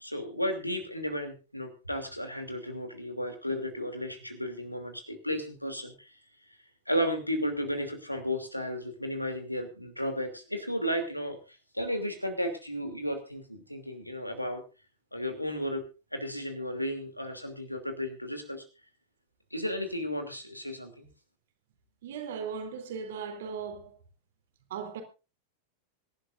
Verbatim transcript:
So while deep independent you know, tasks are handled remotely, while collaborative or relationship building moments take place in person, allowing people to benefit from both styles with minimizing their drawbacks. If you would like, you know, tell me which context you you are thinking thinking you know about uh, your own work, a decision you are weighing, or something you are preparing to discuss. Is there anything you want to s- say something? Yes, I want to say that uh, after